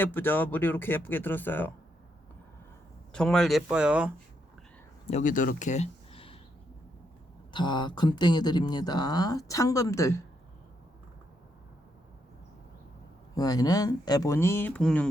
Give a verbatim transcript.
예쁘죠? 물이 이렇게 예쁘게 들었어요. 정말 예뻐요. 여기도 이렇게 다 금땡이들입니다. 참금들. 이 아이는 에보니 복륜